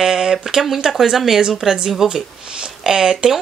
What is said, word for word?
é, porque é muita coisa mesmo pra desenvolver. É, tem um